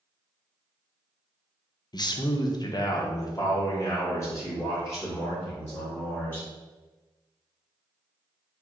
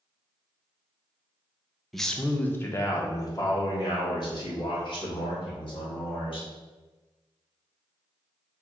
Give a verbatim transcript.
He smoothed it out in the following hours as he watched the markings on Mars.